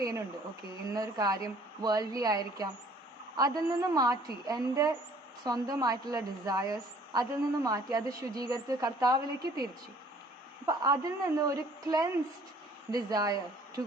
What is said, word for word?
ചെയ്യുന്നുണ്ട്. ഓക്കെ, ഇന്നൊരു കാര്യം വേൾഡ്ലി ആയിരിക്കാം, അതിൽ നിന്ന് മാറ്റി എൻ്റെ സ്വന്തമായിട്ടുള്ള ഡിസയേഴ്സ് അതിൽ നിന്ന് മാറ്റി അത് ശുചീകരിച്ച് കർത്താവിലേക്ക് തിരിച്ചു. അപ്പം അതിൽ നിന്ന് ഒരു ക്ലെൻസ്ഡ് ഡിസയർ ടു